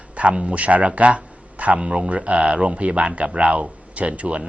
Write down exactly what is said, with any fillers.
ทำมุชาระกะห์ทำโรงโรงพยาบาลกับเราเชิญชวน